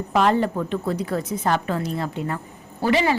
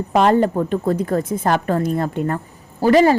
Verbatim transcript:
பாலில் போட்டு கொதிக்க வச்சு சாப்பிட்டு வந்தீங்க அப்படின்னா உடல்